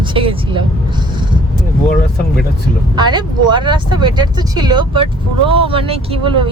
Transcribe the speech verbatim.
পৌঁছে গেছিলাম। গোয়ার রাস্তা বেটার ছিল। আরে গোয়ার রাস্তা বেটার তো ছিল, বাট পুরো মানে কি বলবো